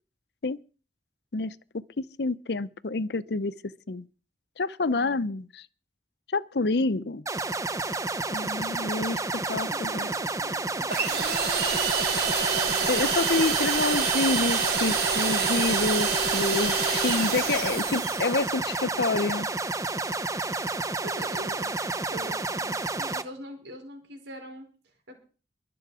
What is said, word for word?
Sim, neste pouquíssimo tempo em que eu te disse assim: "Já falamos, já te ligo". Hum, isto está a fazer. Eu eu só queria gravar uns vídeos, tipo, uns vídeos de bichinhos, é que é é tipo, é bué satisfatório. Pois, pois, mas eles não eles não quiseram